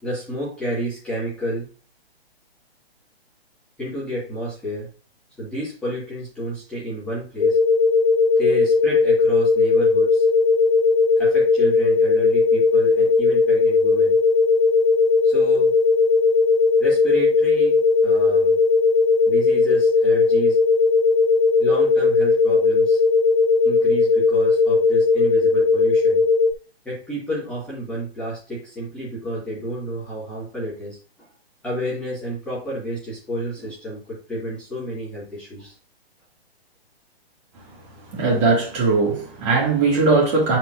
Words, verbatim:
The smoke carries chemical into the atmosphere. So these pollutants don't stay in one place. They spread across neighborhoods, affect children, elderly people, and even pregnant women. So respiratory um, diseases, allergies, long-term health problems increase because of this invisible pollution. Yet people often burn plastic simply because they don't know how harmful it is. Awareness and proper waste disposal system could prevent so many health issues. Uh, that's true. And we should also